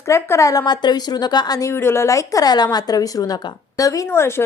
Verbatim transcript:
Subscribe करायला मात्र विसरू नका आणि व्हिडिओला लाईक करायला मात्र विसरू नका। नवीन वर्ष